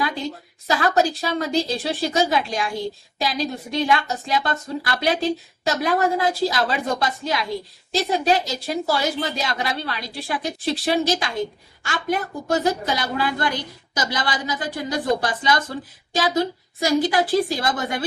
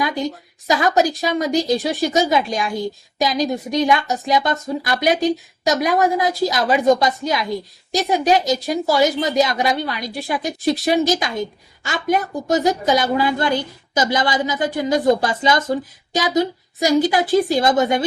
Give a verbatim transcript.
जीवनातील सहा परीक्षांमध्ये यशस्वी शिखर गाठले आहे। त्याने दुसरीला असल्यापासून आपल्यातील तबला वादनाची आवड जोपासली आहे। ते सध्या एच एन कॉलेजमध्ये अकरावी वाणिज्य शाखेत शिक्षण घेत आहेत। आपल्या उपजत कलागुणांद्वारे तबला वादनाचा छंद जोपासला असून त्यातून संगीताची सेवा बजावी